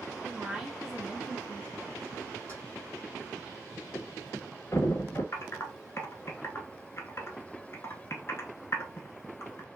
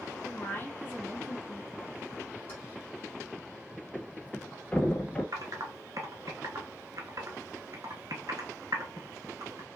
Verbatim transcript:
Tem mais, coisa muito